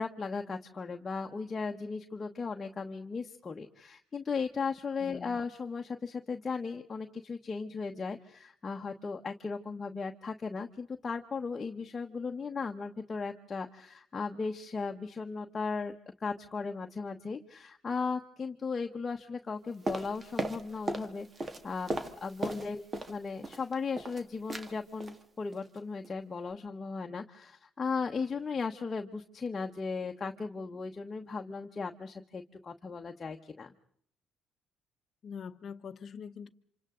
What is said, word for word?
খারাপ লাগা কাজ করে বা ওই যা জিনিসগুলোকে অনেক আমি মিস করি। কিন্তু এটা আসলে হুম, আ সময়ের সাথে, সাথে জানি অনেক কিছুই চেঞ্জ হয়ে যায়। আ হয়তো একই রকমভাবে আর থাকে না। কিন্তু তারপরও এই বিষয়গুলো নিয়ে না আমার ভেতরে একটা আ বেশ আ বিষণ্ণতার কাজ করে মাঝে, মাঝেই। আ কিন্তু এগুলো আসলে কাউকে বলাও সম্ভব না ওইভাবে। আ আ বললে মানে সবারই আসলে জীবনযাপন পরিবর্তন হয়ে যায়, বলাও সম্ভব হয় না। আ এইজন্যই আসলে বুঝছি না যে কাকে বলবো। এজন্যই ভাবলাম যে আপনার সাথে একটু কথা বলা যায় কিনা? না আপনার কথা শুনে কিন্তু